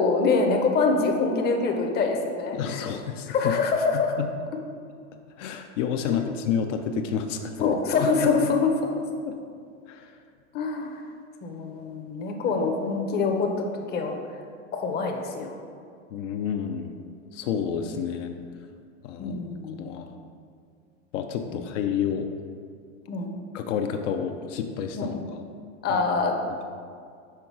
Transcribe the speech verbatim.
ね、猫パンチ本気で受けると痛いですよね。そうですね。容赦なく爪を立ててきますから。そうそうそうそうそうそう。猫の本気で怒った時は怖いですよ。うん、そうですね。あの、この、まあ、ちょっと入りを、うん、関わり方を失敗したのか。ああ。